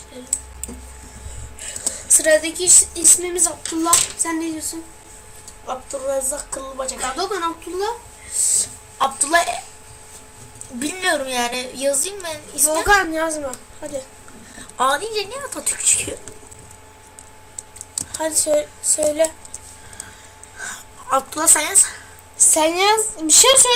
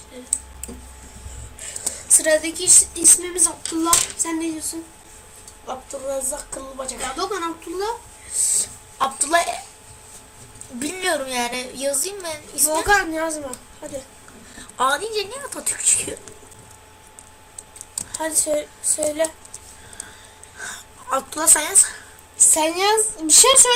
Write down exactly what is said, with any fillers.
Evet. Sıradaki ismimiz Abdullah. Sen ne diyorsun? Abdurrazzak Kılbacak. Ya Doğan Abdullah. Abdullah bilmiyorum yani. Yazayım ben ismi. Doğan yazma. Hadi. A deyince niye Atatürk çıkıyor? Hadi söyle. söyle. Abdullah sen yaz. Sen yaz. Bir şey söyle.